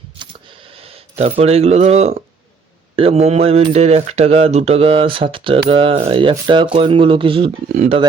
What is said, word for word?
তারপরে এগুলো ধরো মুম্বাই মিন্টের এক টাকা দু টাকা সাত টাকা এই এক টাকা কয়েনগুলো কিছু দাদা